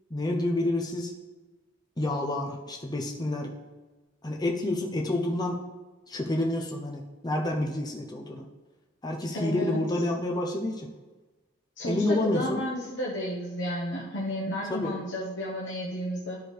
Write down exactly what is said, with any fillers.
Ne yediği belirsiz yağlar, işte besinler. Hani et yiyorsun, et olduğundan şüpheleniyorsun. Hani nereden bileceksin et olduğunu? Herkes hileyle hurdayla Evet. yapmaya başladığı için emin Sonuçta gıda olamıyorsun. mühendisi de değiliz yani. Hani nereden Tabii. anlayacağız bir anda ne yediğimizi?